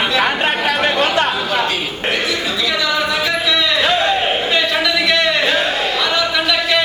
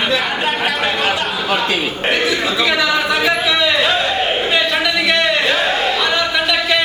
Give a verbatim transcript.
ಮಾಡ್ತೀವಿ.